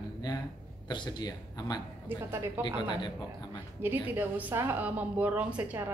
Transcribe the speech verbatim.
tersedia aman di Kota Depok, di Kota aman. Depok aman. Jadi ya. Tidak usah uh, memborong secara